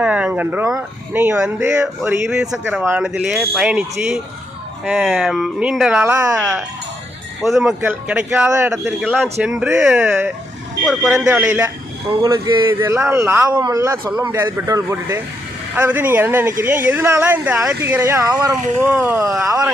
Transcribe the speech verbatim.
கன்றோம். நீங்கள் வந்து ஒரு இரு சக்கர வாகனத்திலேயே பயணித்து நீண்ட நாளாக பொதுமக்கள் கிடைக்காத இடத்திற்கெல்லாம் சென்று ஒரு குறைந்த விலையில் உங்களுக்கு இதெல்லாம் லாபமெல்லாம் சொல்ல முடியாது பெட்ரோல் போட்டுட்டு. அதை பற்றி நீங்கள் என்ன நினைக்கிறீங்க? எதனால இந்த அகத்திக்கரையும் ஆவாரம்பூவும் ஆவாரம்